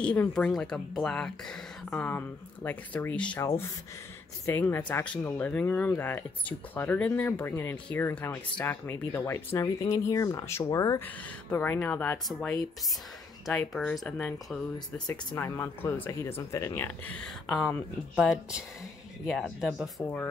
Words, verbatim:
even bring like a black um like three shelf thing that's actually in the living room that it's too cluttered in there, bring it in here and kind of like stack maybe the wipes and everything in here. I'm not sure, but right now that's wipes, diapers, and then clothes, the six to nine month clothes that he doesn't fit in yet. Um but yeah, the before